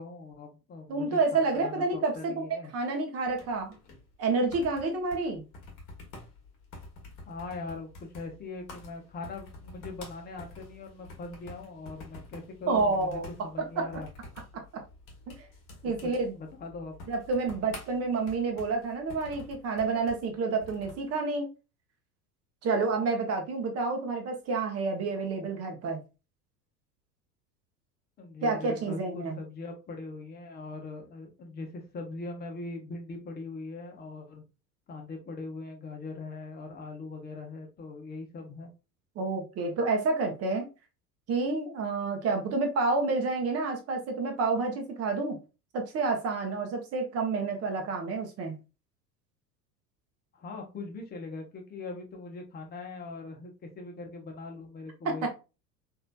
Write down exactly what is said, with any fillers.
तो अब तुम तो मुझे ऐसा लग रहा है पता खाना नहीं तो कब से तुमने चाहिए। खाना नहीं खा रखा। एनर्जी कहाँ गई तुम्हारी? हाँ यार, कुछ ऐसी है कि मैं खाना मुझे बनाने आता नहीं और मैं फंस गया हूँ और मैं कैसे करूँ, मुझे कुछ समझ नहीं आ रहा है। कुछ इसीलिए बता दो आप। जब तुम्हें बचपन में मम्मी ने बोला था ना तुम्हारी कि खाना बनाना सीख लो, तब तुमने सीखा नहीं। चलो अब मैं बताती हूँ, बताओ तुम्हारे पास क्या है अभी अवेलेबल घर पर, जी क्या क्या मेरे पास चीजें कुछ हैं? सब्जियां पड़ी हुई हैं और अ, जैसे सब्जियां में अभी भिंडी पड़ी हुई है और कांदे पड़े हुए हैं, गाजर है और आलू वगैरह है, तो यही सब है। ओके, तो ऐसा करते हैं कि अ, क्या तुम्हें पाव मिल जाएंगे ना आसपास से, तुम्हें पाव भाजी सिखा दूं। सबसे आसान और सबसे कम मेहनत वाला काम है उसमें। हाँ कुछ भी चलेगा, क्योंकि अभी तो मुझे खाना है और कैसे भी करके बना लूँ, मेरे को वही